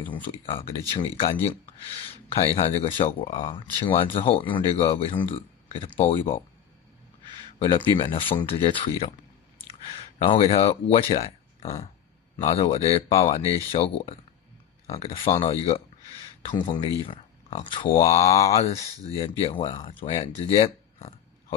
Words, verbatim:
冲水啊，给它清理干净，看一看这个效果啊。清完之后，用这个卫生纸给它包一包，为了避免它风直接吹着，然后给它窝起来啊，拿着我这八碗的小果子啊，给它放到一个通风的地方啊，歘的时间变换啊，转眼之间。